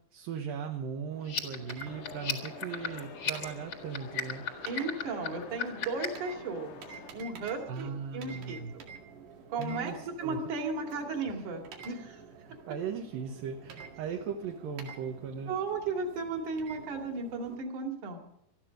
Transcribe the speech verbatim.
sujar muito ali, pra não ter que trabalhar tanto, né? Então, eu tenho dois cachorros, um husky ah. e um shih tzu. Como Nossa. é que você mantém uma casa limpa? Aí é difícil, aí complicou um pouco, né? Como que você mantém uma casa limpa? Não tem condição.